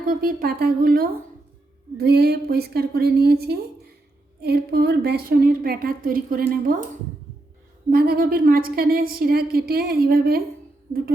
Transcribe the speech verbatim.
বাঁধাকপির পাতাগুলো ধুয়ে পরিষ্কার করে নিয়েছি। এরপর বেসনের ব্যাটার তৈরি করে নেব। বাঁধাকপির মাঝখানে শিরা কেটে এইভাবে দুটো